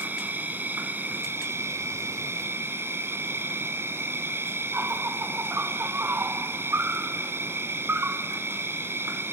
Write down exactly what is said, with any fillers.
(no speech)